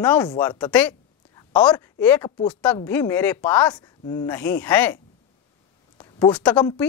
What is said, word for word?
न वर्तते और एक पुस्तक भी मेरे पास नहीं है। पुस्तकम पी